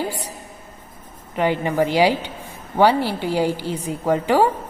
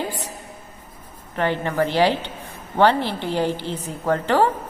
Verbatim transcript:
Right, number eight. one into eight is equal to